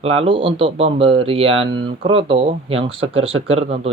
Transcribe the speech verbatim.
Lalu untuk pemberian kroto yang seger-seger tentunya